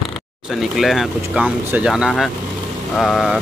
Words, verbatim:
से निकले हैं, कुछ काम से जाना है। आ,